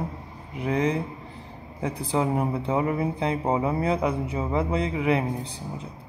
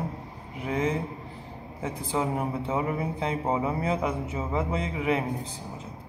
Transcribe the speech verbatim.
ر اتصال میان به دال رو ببینید کمی بالا میاد، از اینجا بعد ما یک ر می‌نویسیم مجدد.